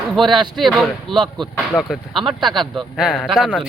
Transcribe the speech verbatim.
উপরে আসছি এবং লক করতে লক করতে আমার টাকার দাম হ্যাঁ টাকার জন্য